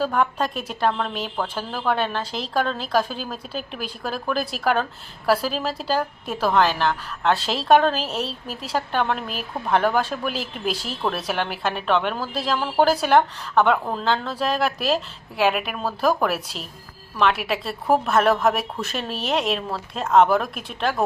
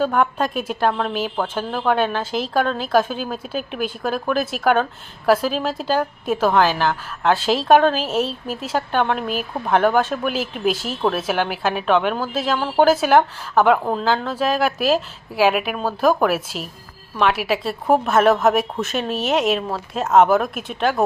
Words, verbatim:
ভাব থাকে যেটা আমার মেয়ে পছন্দ করে না। সেই কারণেই কাসুরি মেথিটা একটু বেশি করে করেছি, কারণ কাসুরি মেথিটা তেতো হয় না। আর সেই কারণেই এই মেথি শাকটা আমার মেয়ে খুব ভালোবাসে বলে একটু বেশিই করেছিলাম। এখানে টবের মধ্যে যেমন করেছিলাম, আবার অন্যান্য জায়গাতে ক্যারেটের মধ্যেও করেছি। মাটিটাকে খুব ভালোভাবে খুশে নিয়ে এর মধ্যে আবারও কিছুটা